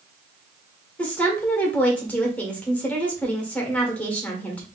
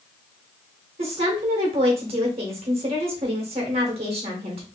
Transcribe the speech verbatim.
To stump another boy to do a thing is considered as putting a certain obligation on him to